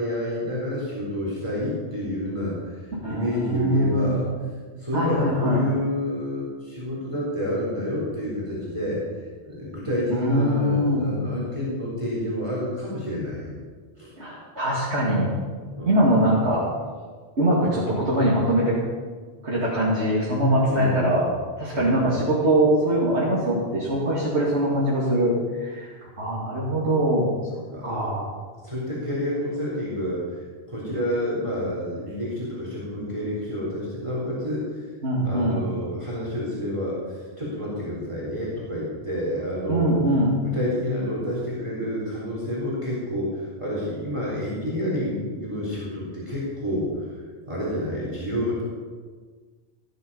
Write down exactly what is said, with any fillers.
やりながら仕事をしたいっていう風なうーイメージよりん。は、そういはいえばこうはいはい。いう仕事だってあるんだよっていう形で、具体うー的なあん。の案件の提示もあるかもしれないよ。確かに。うん。今のなんか、うまくちょっと言葉にまとめてくれた感じ、そのまま伝えたうん。ら、確かになんか仕事、そういうのありますよって紹介してくれそうな感じがする。ああ、なるほど、そっああ、か。そういったキャリアコンサルティングは、こちら、まあ、履歴書とか職務経歴書を出して、なおかつ、うんあうん。の、話をすれば、ちょっと待ってくださいねとか言って、あうんの、うん。具体的なのを出してくれる可能性も結構あるし、今、エンジニアリングのシフトって結構、あれじゃない需要